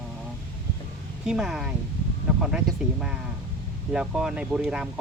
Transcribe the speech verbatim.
พี่มายนครราชสีมาแล้วก็ในบุรีรัมย์